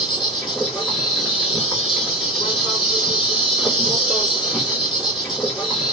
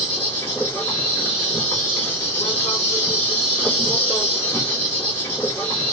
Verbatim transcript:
(no speech)